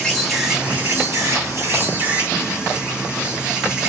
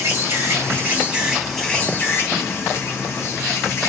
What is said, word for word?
(no speech)